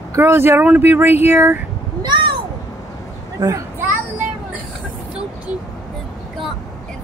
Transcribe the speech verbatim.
Girls, y'all don't want to be right here? No! But uh. that little Suki is gone.